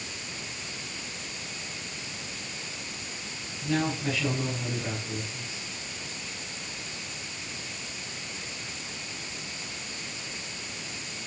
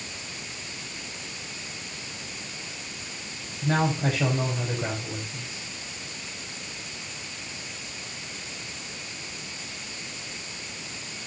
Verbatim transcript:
Now I shall know how to grapple with this.